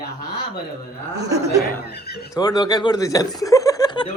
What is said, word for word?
हा बरोबर थोड डोक्यात पड तुझ्यात